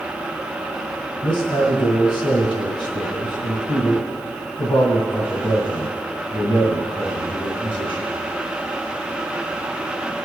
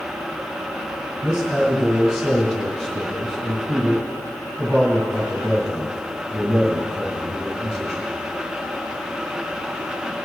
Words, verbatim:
This outdoor sanitary experience included the bottom of Papa Bevan, the never